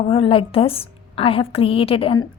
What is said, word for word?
Like this, I have created an